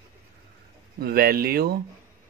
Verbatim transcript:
value